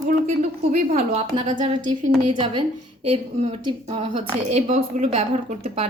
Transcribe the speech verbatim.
গুলো কিন্তু খুবই ভালো, আপনারা যারা টিফিন নিয়ে যাবেন এই হচ্ছে এই বক্সগুলো ব্যবহার করতে পারেন।